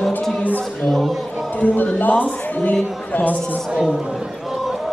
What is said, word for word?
Portuguese flow till the last link crosses over.